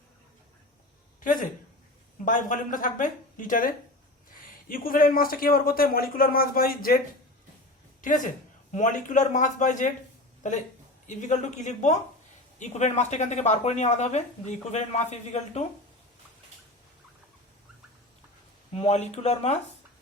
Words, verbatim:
ঠিক আছে, বাই ভলিউমটা থাকবে লিটারে। ইকুইভ্যালেন্ট মাসটা কি বার করতে হয়, মলিকুলার মাস বাই জেড। ঠিক আছে, মলিকুলার মাস বাই জেড, তাহলে ইকুয়াল টু কি লিখবো, ইকুইভ্যালেন্ট মাসটা এখান থেকে বার করে নিয়ে আলাদা হবে, যে equivalent mass equal to molecular mass